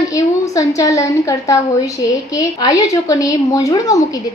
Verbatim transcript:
એવું સંચાલન કરતા હોય છે કે આયોજકોને મૂંઝવણમાં મૂકી દે